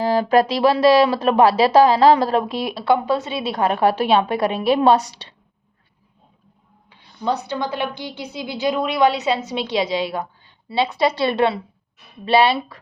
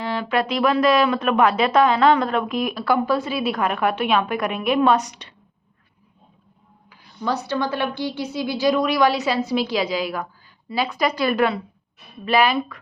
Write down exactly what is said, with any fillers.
प्रतिबंध मतलब बाध्यता है ना, मतलब कि कंपलसरी दिखा रखा है, तो यहाँ पे करेंगे मस्ट। मस्ट मतलब कि किसी भी जरूरी वाली सेंस में किया जाएगा। नेक्स्ट है चिल्ड्रन, ब्लैंक